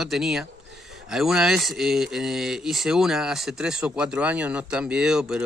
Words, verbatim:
no tenía. Alguna vez eh, eh, hice una hace tres o cuatro años, no está en video, pero